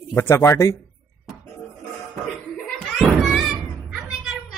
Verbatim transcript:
बच्चा पार्टी